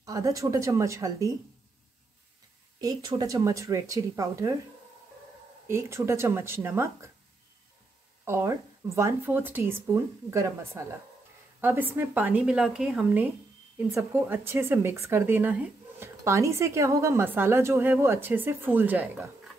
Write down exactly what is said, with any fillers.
आधा छोटा चम्मच हल्दी, एक छोटा चम्मच रेड चिली पाउडर, एक छोटा चम्मच नमक और वन फोर्थ टीस्पून गरम मसाला। अब इसमें पानी मिला के हमने इन सबको अच्छे से मिक्स कर देना है। पानी से क्या होगा, मसाला जो है वो अच्छे से फूल जाएगा।